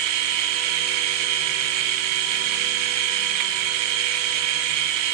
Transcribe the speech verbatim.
(no speech)